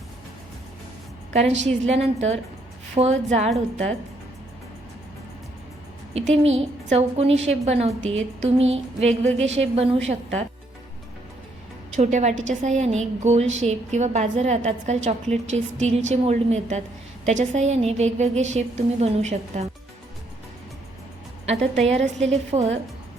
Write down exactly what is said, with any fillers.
कारण शिजल्यानंतर फळ जाड होतात. इथे मी चौकोनी शेप बनवते, तुम्ही वेगवेगळे शेप बनवू शकतात. छोट्या वाटीच्या साहाय्याने गोल शेप किंवा बाजारात आजकाल चॉकलेटचे स्टीलचे मोल्ड मिळतात, त्याच्या साहाय्याने वेगवेगळे शेप तुम्ही बनवू शकता. आता तयार असलेले फळ